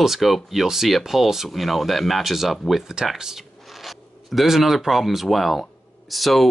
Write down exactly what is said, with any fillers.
oscilloscope, you'll see a pulse, you know, that matches up with the text. There's another problem as well. So